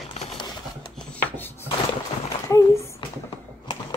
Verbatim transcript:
Guys,